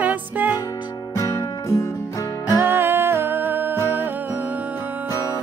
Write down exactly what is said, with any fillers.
best bet.